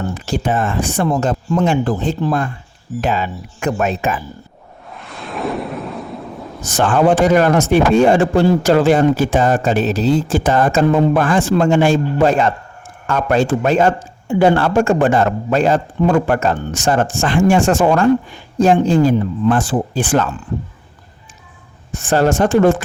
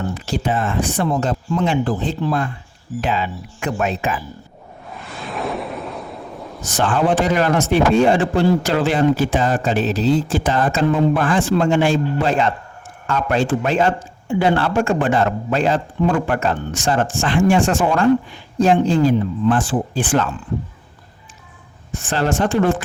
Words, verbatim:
kita semoga mengandung hikmah dan kebaikan. Sahabat Harilanas T V, adapun celotehan kita kali ini, kita akan membahas mengenai baiat. Apa itu baiat dan apakah benar baiat merupakan syarat sahnya seseorang yang ingin masuk Islam? Salah satu dokter